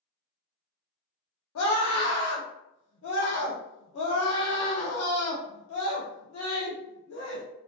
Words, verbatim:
Ah! Ah! Ah! Ah! Nej! Nej!